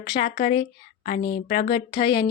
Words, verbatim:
રક્ષા કરે અને પ્રગટ થઈ અને